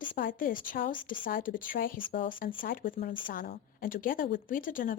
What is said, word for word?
Despite this, Charles decided to betray his boss and side with Maranzano, and together with Vito Genovese